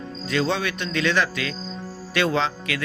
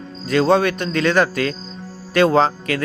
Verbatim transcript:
जेव्हा वेतन दिले जाते तेव्हा केंद्र